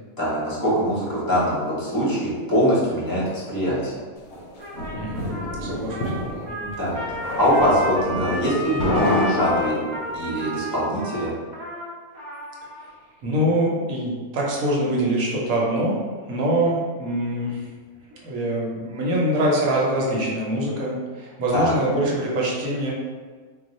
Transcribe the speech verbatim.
Да, насколько музыка в данном вот случае полностью меняет восприятие. Мгм. Соглашусь. Да. А у вас вот, э, есть любимые жанры или исполнители? Ну, и так сложно выделить что-то одно, но, м, э, мне нравится ра различная музыка. Возможно, Так. больше предпочтение